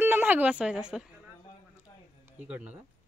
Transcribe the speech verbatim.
महाग बसवायचं असं इकडनं का